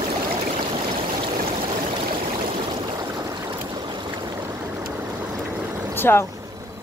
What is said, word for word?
Ciao.